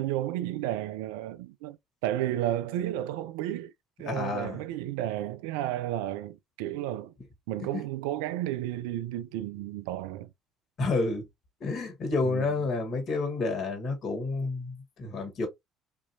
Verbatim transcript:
vô mấy cái diễn đàn, ờ, nó tại vì là thứ nhất là tôi không biết, thứ hai là mấy À, cái diễn đàn, thứ hai là kiểu là mình cũng cố gắng đi đi đi, đi tìm tòi nữa. ừ, nói chung đó Ừ. là mấy cái vấn đề nó cũng làm chụp